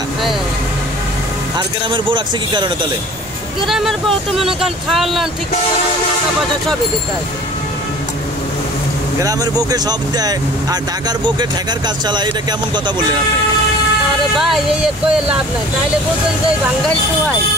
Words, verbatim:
হ্যাঁ আর গ্রামের বউ রাখছে কি কারণে তাহলে গ্রামের বউ তো মনে করেন খাওয়ালাম ঠিক টাকা পয়সা সবই দিতে আছে গ্রামের বউকে সব দেয় আর ঢাকার বউকে ঠেকার কাজ চালায় এটা কেমন কথা বললেন আপনি আরে ভাই এই কই লাভ নাই তাইলে বলছেন যে বাঙালি তো হয়